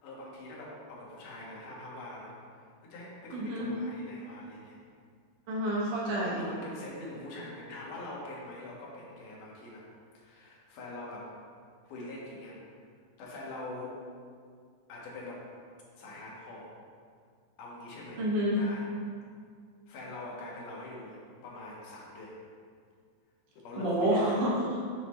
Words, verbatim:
เออบางทีถ้าแบบเอาแบบผู้ชายนะห้ามห้ามว่านะก็จะให้ไปคุยกับหมายที่ไหนมาอะไรอย่างเงี้ยอือฮึเข้าใจมันเป็นเซนส์หนึ่งของผู้ชายถามว่าเราเป็นไหมเราก็เป็นแกบางทีแบบแฟนเราแบบคุยเล่นอย่างเงี้ยแต่แฟนเราอาจจะเป็นแบบสายฮาร์ดคอร์เอางี้ใช่ไหมอือฮึได้แฟนเรากลายเป็นเราไม่อยู่ประมาณสามเดือนเราเริ่มโหคุยกับ